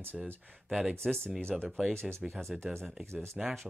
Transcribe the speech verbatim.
that exist in these other places because it doesn't exist naturally.